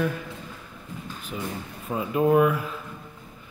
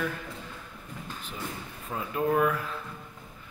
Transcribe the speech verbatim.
So front door.